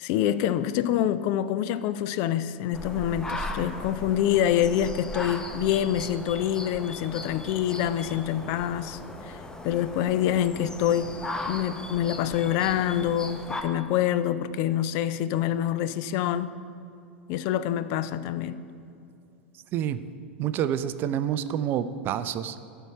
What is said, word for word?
Sí, es que estoy como, como con muchas confusiones en estos momentos. Estoy confundida y hay días que estoy bien, me siento libre, me siento tranquila, me siento en paz. Pero después hay días en que estoy, me, me la paso llorando, porque me acuerdo, porque no sé si tomé la mejor decisión. Y eso es lo que me pasa también. Sí, muchas veces tenemos como pasos